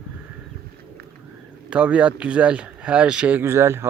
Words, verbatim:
Tabiat güzel, her şey güzel.